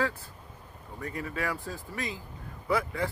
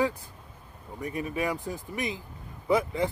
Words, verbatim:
Don't make any damn sense to me, but that's